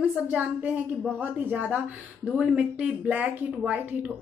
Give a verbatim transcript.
सब जानते हैं कि बहुत ही ज़्यादा धूल मिट्टी, ब्लैक हीट, व्हाइट हीट